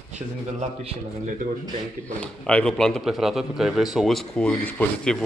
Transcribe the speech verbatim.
Și să nivelul lapte și la letrul și pe închid. Ai vreo plantă preferată pe care vrei să o uzi cu dispozitivul